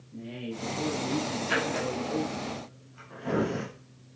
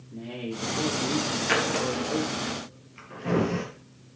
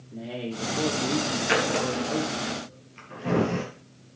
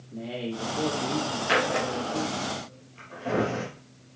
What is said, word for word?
Nee, dat hoort niet.